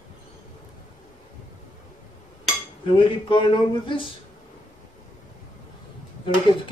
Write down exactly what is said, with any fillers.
And we keep going on with this. And we get to